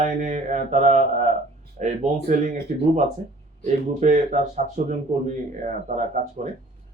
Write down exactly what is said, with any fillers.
এনে তারা এই বোন সেলিং একটি গ্রুপ আছে, এই গ্রুপে তার সাতশো জন কর্মী তারা কাজ করে।